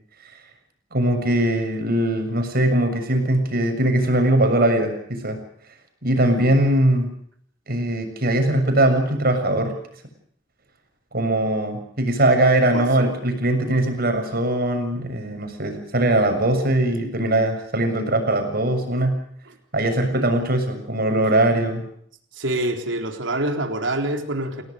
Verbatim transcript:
como que, el- no sé, como que sienten que tiene que ser un amigo para toda la vida, quizás. Y también eh, que allá se respetaba mucho el trabajador, quizás. Como que quizás acá era, ¿Cómo no, el, así? el cliente tiene siempre la razón, eh, no sé, salen a las doce y termina saliendo del trabajo a las dos una. Allá se respeta mucho eso, como el horario. Sí, sí, los horarios laborales, bueno, en